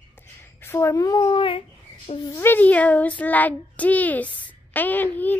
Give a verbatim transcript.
for more videos like this. And